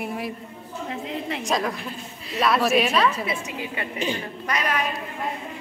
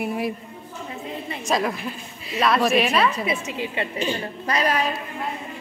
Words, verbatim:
चलो last day है ना, टेस्टी केक करते हैं। Bye bye.